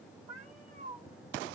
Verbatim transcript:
(no speech)